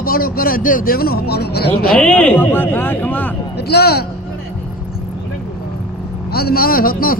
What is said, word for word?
હપાડો કરે દેવ દેવનો હપાડો કરે એટલે આજ મારા સતના